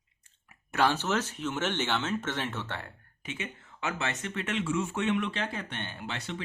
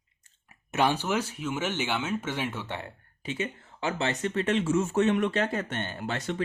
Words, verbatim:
Transverse humeral ligament present होता है, ठीक है। और बाइसेपिटल ग्रूव को ही हम लोग क्या कहते हैं, बाइसेपिटल